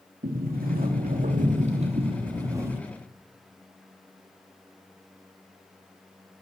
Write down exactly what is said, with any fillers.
(no speech)